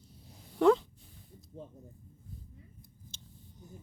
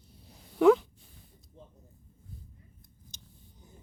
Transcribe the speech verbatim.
Huh?